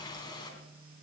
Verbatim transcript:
(no speech)